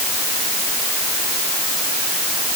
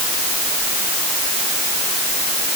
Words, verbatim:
(no speech)